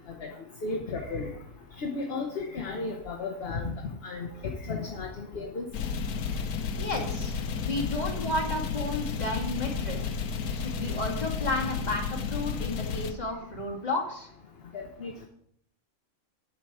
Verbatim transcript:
uh, that will save trouble. Should we also carry a power bank and extra charging cables? Yes, we don't want our phones dying mid-trip. Should we also plan a backup route in the case of roadblocks? Definitely.